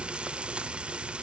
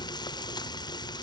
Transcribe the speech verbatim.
(no speech)